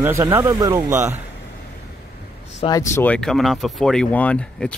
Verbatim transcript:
And there's another little uh, side soy coming off of forty-one. It's